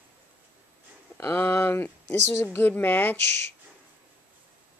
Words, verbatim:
Um, this was a good match.